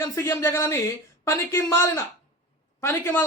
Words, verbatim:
CM Jagan అని పనికి మాలిన పనికి మాలిన